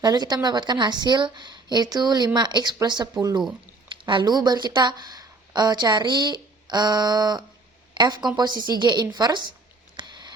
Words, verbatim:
Lalu kita mendapatkan hasil yaitu lima x plus sepuluh. Lalu baru kita uh, cari uh, F komposisi G inverse.